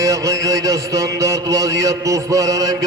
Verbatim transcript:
Yakın kayda standart vaziyet dostlar.